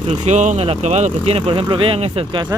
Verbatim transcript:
construcción, el acabado que tiene. Por ejemplo, vean estas casas.